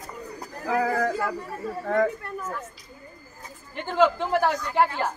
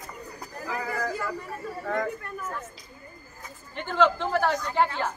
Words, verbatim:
तुम बताओ इसने क्या किया?